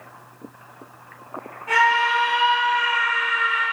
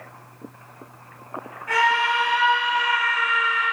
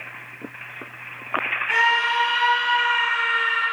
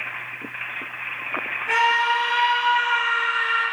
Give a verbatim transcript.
(no speech)